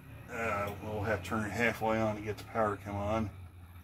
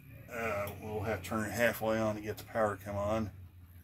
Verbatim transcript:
uh, we'll have to turn it halfway on to get the power to come on.